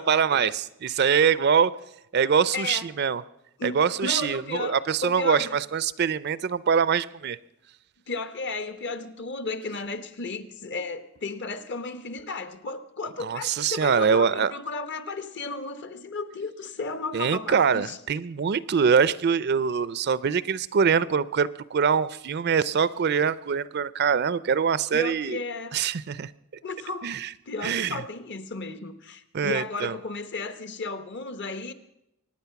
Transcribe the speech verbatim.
para mais. Isso aí é igual, é igual sushi é. mesmo. É igual sushi. Não, pior, a pessoa não gosta, mas quando experimenta, não para mais de comer. Pior que é, e o pior de tudo é que na Netflix é, tem, parece que é uma infinidade. Quanto, quanto Nossa senhora, eu, eu procurava, vai aparecendo um, eu falei assim, meu Deus do céu, uma Tem, cara, tem muito. Eu acho que eu, eu só vejo aqueles coreanos. Quando eu quero procurar um filme, é só coreano, coreano, coreano. Caramba, eu quero uma série. Pior que é. Não, pior que só tem isso mesmo. É, e agora então. eu comecei a assistir alguns aí.